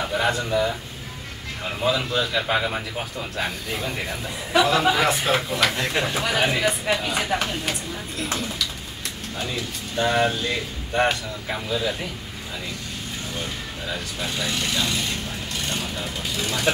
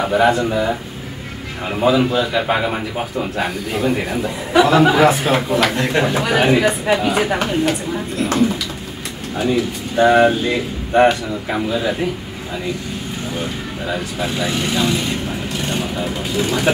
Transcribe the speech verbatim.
अब राजन दा हाम्रो मदन पुरस्कार पाएका मान्छे कस्तो हुन्छ हामीले देखेको पनि थिएन नि त मदन पुरस्कारको लागि मदन पुरस्कार विजेता पनि हुनुहुन्छ अनि दाले दासँग काम गरेर थिएँ अनि अब राजेश पाल दाइले गाउने भनेपछि त म त अब सुरुमा त